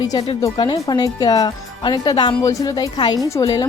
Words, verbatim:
চাটের দোকানে, ওখানে অনেকটা দাম বলছিল তাই খাইনি, চলে এলাম